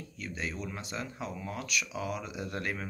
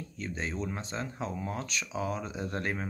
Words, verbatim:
يبدأ يقول مثلا how much are the lemon